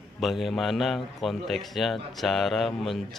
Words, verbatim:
bagaimana konteksnya cara mencari